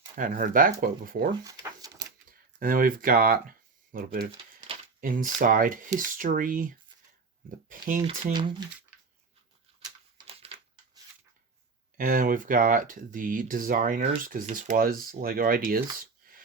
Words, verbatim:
Hadn't heard that quote before. And then we've got a little bit of inside history, the painting. And then we've got the designers, because this was LEGO Ideas.